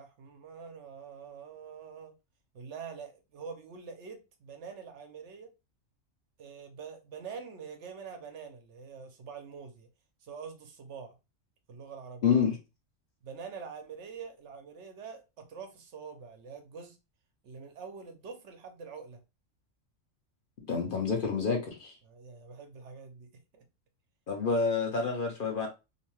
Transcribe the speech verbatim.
أحمر. لا لا هو بيقول لقيت بنان العامرية. آه، ب- بنان هي جاية منها بنانة اللي هي صباع الموز يعني، بس هو قصده الصباع في اللغة العربية. امم. بنان العامرية، العامرية ده أطراف الصوابع اللي هي الجزء اللي من أول الضفر لحد العقلة. ده انت مذاكر مذاكر. يعني بحب الحاجات دي. طب آه، تعالى نغير شويه بقى.